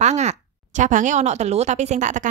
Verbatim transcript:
Pangat. Cabangnya ono telu tapi sing tak tekan